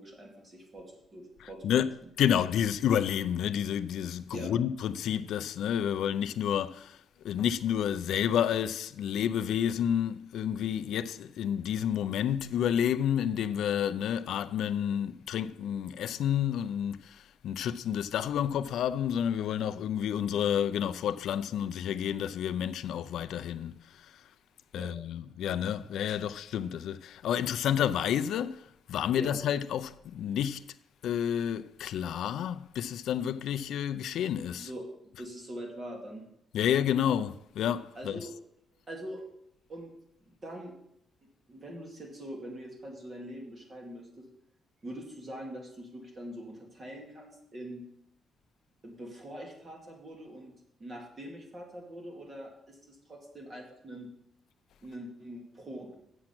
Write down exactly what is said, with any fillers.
einfach sich vorzubereiten. Ne? Genau, dieses Überleben, ne? Diese, dieses Ja, Grundprinzip, dass ne, wir wollen nicht nur, nicht nur selber als Lebewesen irgendwie jetzt in diesem Moment überleben, indem wir ne, atmen, trinken, essen und ein schützendes Dach über dem Kopf haben, sondern wir wollen auch irgendwie unsere, genau, fortpflanzen und sicher gehen, dass wir Menschen auch weiterhin äh, ja, ne? Ja, ja, doch, stimmt. Das ist, aber interessanterweise war mir ja, das halt auch nicht äh, klar, bis es dann wirklich äh, geschehen ist. so, bis es soweit war dann. Ja, ja, genau. Ja, Also, das, also, und dann, wenn du es jetzt so, wenn du jetzt quasi so dein Leben beschreiben müsstest, würdest du sagen, dass du es wirklich dann so unterteilen kannst in bevor ich Vater wurde und nachdem ich Vater wurde, oder ist es trotzdem einfach ein, ein, ein Pro